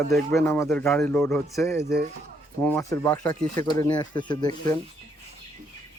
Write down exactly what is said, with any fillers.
দেখবেন আমাদের গাড়ি লোড হচ্ছে, এই যে মৌমাছির বাক্সা কিসে করে নিয়ে আসতেছে দেখছেন।